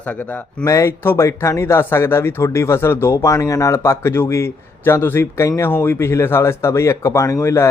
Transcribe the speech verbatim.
ਸਕਦਾ। ਮੈਂ ਇੱਥੋਂ ਬੈਠਾ ਨਹੀਂ ਦੱਸ ਸਕਦਾ ਵੀ ਤੁਹਾਡੀ ਫਸਲ ਦੋ ਪਾਣੀਆਂ ਨਾਲ ਪੱਕ ਜੂਗੀ ਜਾਂ ਤੁਸੀਂ ਕਹਿੰਦੇ ਹੋ ਵੀ ਪਿਛਲੇ ਸਾਲ ਅਸੀਂ ਤਾਂ ਬਈ ਇੱਕ ਪਾਣੀ ਹੀ ਲਾਇਆ